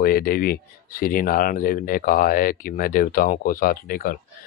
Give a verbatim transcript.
ये देवी श्री नारायण देवी ने कहा है कि मैं देवताओं को साथ लेकर